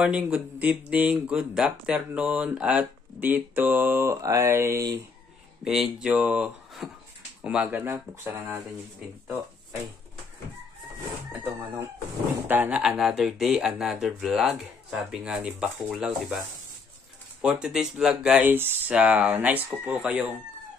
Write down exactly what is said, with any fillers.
Good morning, good evening, good afternoon, at dito ay medyo umaga na. Buksan na natin yung pinto. Ay, ito manong bintana. Another day, another vlog. Sabi nga ni Bakulaw, diba? For today's vlog guys, uh, nice ko po kayong